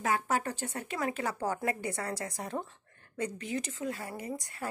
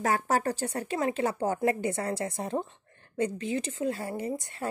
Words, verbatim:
Back part వచ్చేసరికి మనకి ఇలా పాట్ నెక్ డిజైన్ చేశారు విత్ బ్యూటిఫుల్ హ్యాంగింగ్స్.